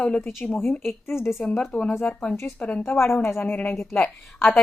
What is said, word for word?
सवलतीची मोहीम एकतीस डिसेंबर दोन हजार पंचवीस पर्यंत वाढवण्याचा निर्णय घेतलाय। आता